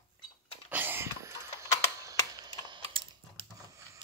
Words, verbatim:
(no speech)